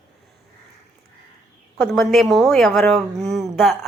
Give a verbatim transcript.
కొంతమంది ఏమో ఎవరో ద